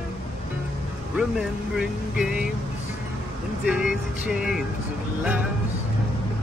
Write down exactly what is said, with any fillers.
Remembering games and daisy chains of lives.